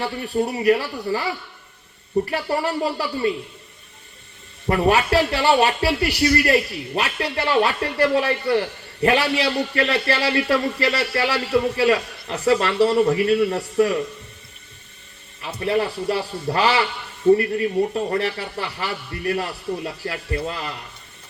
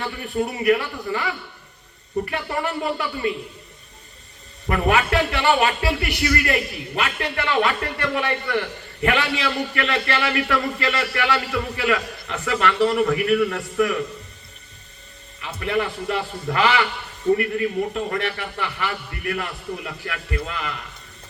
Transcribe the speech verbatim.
तुम्ही सोडून गेलातच ना, कुठल्या तोंडाने बोलता तुम्ही? पण वाटेल त्याला वाटेल ती शिवी द्यायची, वाटेल त्याला वाटेल ते बोलायचं, ह्याला मी अमुक केलं, त्याला मी तमुक केलं, त्याला मी तमुक केलं, असं बांधवानं भगिनीनं नसतं. आपल्याला सुद्धा सुद्धा कोणीतरी मोठं होण्याकरता हात दिलेला असतो, लक्षात ठेवा.